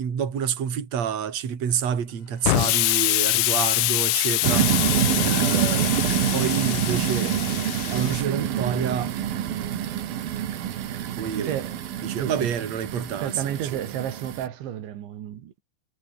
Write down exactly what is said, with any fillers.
in dopo una sconfitta ci ripensavi e ti incazzavi al riguardo, eccetera. Eh, poi invece alla luce della vittoria, come dire, Sì, dici, sì, va sì. bene, non ha importanza, Certamente se, se eccetera. avessimo perso lo vedremmo in-